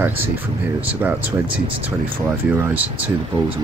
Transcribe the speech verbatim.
Taxi from here, it's about twenty to twenty-five euros to the balls.